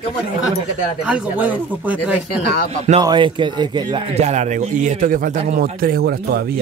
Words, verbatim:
Algo bueno puede traer. No, es que, es que la, ya la rego. Y esto que faltan como tres horas todavía.